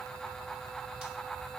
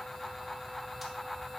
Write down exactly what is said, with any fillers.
(no speech)